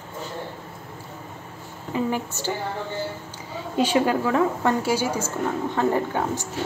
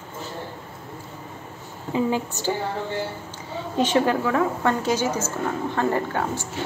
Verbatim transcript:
And next ఈ sugar కూడా one KG తీసుకున్నాను హండ్రెడ్ గ్రామ్స్కి.